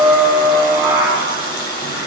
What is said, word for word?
(no speech)